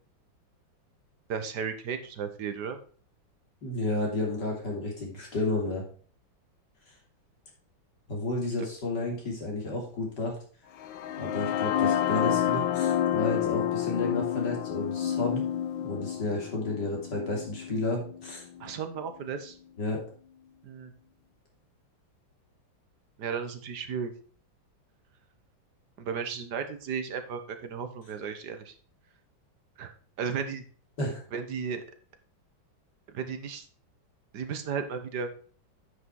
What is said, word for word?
Da ist Harry Kane total fehlt, oder? Ja, die haben gar keinen richtigen Stürmer mehr. Obwohl Ich dieser glaub, Solanke es eigentlich auch gut macht. Aber ich glaube, das Beste war jetzt auch ein bisschen länger verletzt und Son. Und das sind ja schon denn ihre zwei besten Spieler. ach, Son war auch verletzt. Ja, Hm. Ja, dann ist natürlich schwierig. Und bei Manchester United sehe ich einfach gar keine Hoffnung mehr, sage ich dir ehrlich. Also wenn die, wenn die, wenn die nicht, sie müssen halt mal wieder